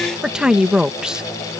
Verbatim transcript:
or tiny ropes.